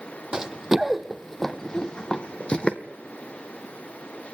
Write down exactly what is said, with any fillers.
(no speech)